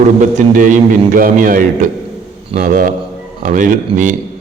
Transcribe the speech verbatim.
കുടുംബത്തിൻ്റെയും പിൻഗാമിയായിട്ട് നാഥ അവനിൽ നീ